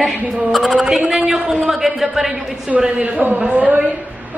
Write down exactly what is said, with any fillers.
Tingnan nyo kung maganda pa rin yung itsura nila pag basa.